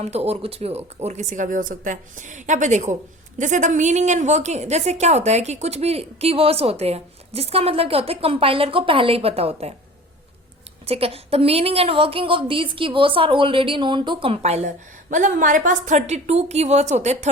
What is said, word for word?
हम तो और कुछ भी और किसी का भी हो सकता है। यहाँ पे देखो जैसे द मीनिंग एंड वर्किंग, जैसे क्या होता है कि कुछ भी कीवर्ड्स होते हैं जिसका मतलब क्या होता है कंपाइलर को पहले ही पता होता है, ठीक है। The meaning and working of these keywords are already known to compiler, मतलब हमारे पास थर्टी टू कीवर्ड्स होते हैं,